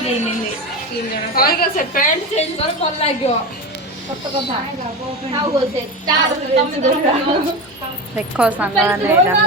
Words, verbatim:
से pant change कर भल लागो सत कथा हाउ से तार तुम देखो संग ने